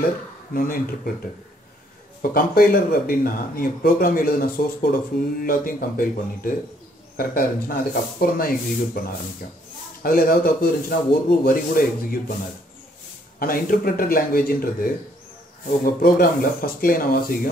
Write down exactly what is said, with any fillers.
இன்னொன்று இன்டர்பிரட்டர். இப்போ கம்பைலர் அப்படின்னா நீங்கள் ப்ரோக்ராம் எழுதுன சோர்ஸ் கோடை ஃபுல்லாத்தையும் கம்பைல் பண்ணிவிட்டு கரெக்டாக இருந்துச்சுன்னா அதுக்கப்புறம் தான் எக்ஸிக்யூட் பண்ண ஆரம்பிக்கும். அதில் ஏதாவது தப்பு இருந்துச்சுன்னா ஒரு வரி கூட எக்ஸிக்யூட் பண்ணாது. ஆனால் இன்டர்பிரட்டர் லாங்குவேஜ்ன்றது உங்கள் ப்ரோக்ராமில் ஃபஸ்ட் லைனை வாசிக்கும்,